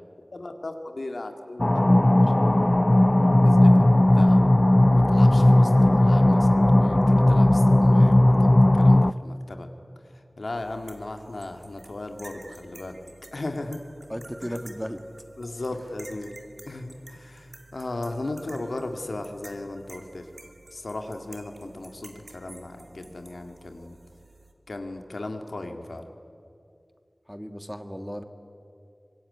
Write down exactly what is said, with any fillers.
تفضيلات بس ما تلعبش في مستوى لاعب مثلا كنت تلعب استغماية الكلام ده في المكتبة. لا يا عم انما احنا احنا توال برضه خلي بالك. انت كده في البيت بالظبط يا زميلي. اه انا ممكن ابقى اجرب السباحة زي ما انت قلت لي. الصراحة يا زميلي انا كنت مبسوط بالكلام معاك جدا يعني كان كان كلام قايم فعلا. حبيبي صاحب والله